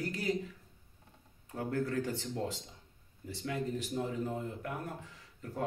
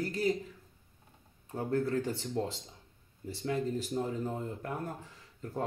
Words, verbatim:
lygiai labai greit atsibosta, nes smegenys nori naujo peno ir klausia,